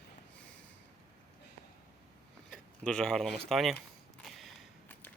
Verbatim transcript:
В дуже гарному стані.